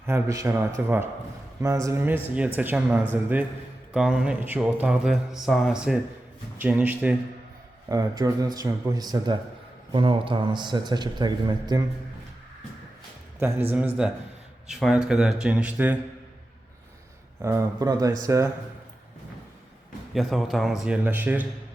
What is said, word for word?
hər bir şəraiti var. Mənzilimiz yelçəkən mənzildir. Qanuni iki otaqdır. Sahəsi genişdir. Gördüyünüz kimi bu hissədə qonaq otağını sizə çəkib təqdim etdim. Dəhlizimiz də kifayət qədər genişdir. Burada isə yataq otağımız yerləşir.